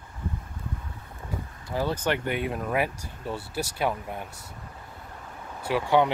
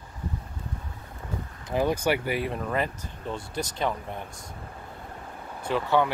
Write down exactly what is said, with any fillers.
It looks like they even rent those discount vans to accommodate